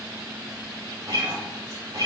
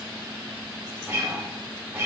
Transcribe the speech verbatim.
(no speech)